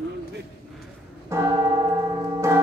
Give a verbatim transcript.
(no speech)